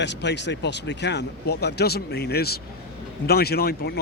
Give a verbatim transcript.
best pace they possibly can. What that doesn't mean is ninety-nine point nine